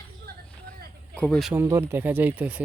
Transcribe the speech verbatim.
খুবই সুন্দর দেখা যাইতেছে।